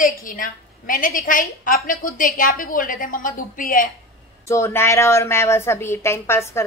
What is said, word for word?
देखी ना, मैंने दिखाई, आपने खुद देखी, आप ही बोल रहे थे मम्मा धुप्पी है। तो नायरा और मैं बस अभी टाइम पास कर